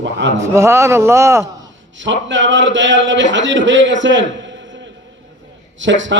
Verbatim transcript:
সুবহানাল্লাহ। স্বপ্নে আমার দয়াল নবী হাজির হয়ে গেছেন। শেখ